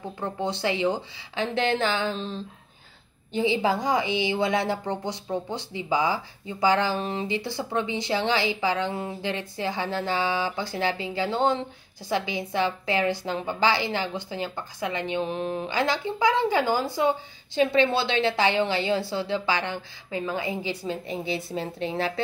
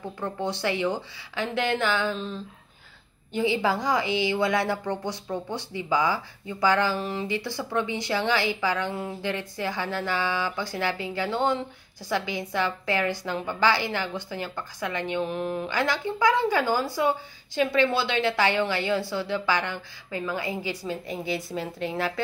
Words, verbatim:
propose sa'yo. And then, um, yung iba nga, eh, wala na propose-propose, diba? Yung parang, dito sa probinsya nga, eh, parang diretsehan na na pag sinabing ganoon, sasabihin sa parents ng babae na gusto niya pakasalan yung anak, yung parang ganoon. So, syempre, modern na tayo ngayon. So, parang may mga engagement, engagement ring na.